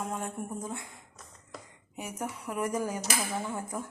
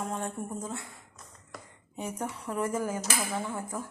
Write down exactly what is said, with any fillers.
আসসালামু আলাইকুম বন্ধুরা। এই তো রোদের লেগে হবে না হয়তো